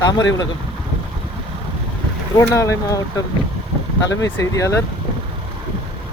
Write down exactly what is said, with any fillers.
தாமரை உலகம். திருவண்ணாமலை மாவட்டம் தலைமை செய்தியாளர்